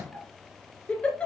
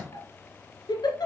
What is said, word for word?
(no speech)